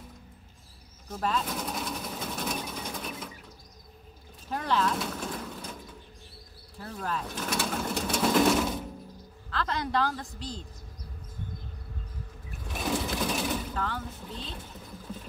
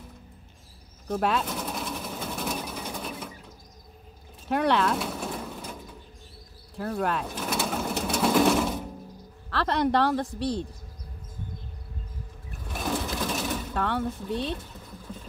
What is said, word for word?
Go back. Turn left. Turn right. Up and down the speed. Down the speed.